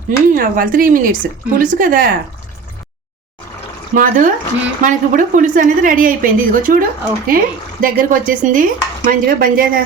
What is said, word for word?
అవ్వాలి three minutes పులుసు కదా మాధు. మనకి ఇప్పుడు పులుసు అనేది రెడీ అయిపోయింది. ఇదిగో చూడు. ఓకే దగ్గరకు వచ్చేసింది. మంచిగా బంద్ చేసేస్తా.